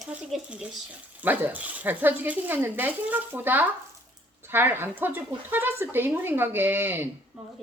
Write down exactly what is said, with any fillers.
터지게 생겼어. 맞아요. 잘 터지게 생겼는데 생각보다 잘 안 터지고 터졌을 때 이모 생각엔 어,